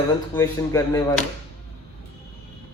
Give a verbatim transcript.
seventh question करने वाले